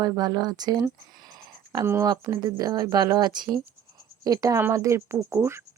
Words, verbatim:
সবাই ভালো আছেন, আমিও আপনাদের দয়ায় ভালো আছি। এটা আমাদের পুকুর,